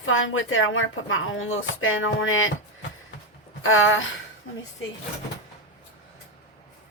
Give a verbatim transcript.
fun with it. I want to put my own little spin on it. Uh, let me see.